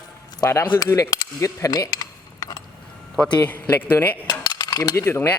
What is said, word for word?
ฝาดำคือคือเหล็กยึดแผ่นนี้โทษทีเหล็กตัวนี้ที่มันยึดอยู่ตรงนี้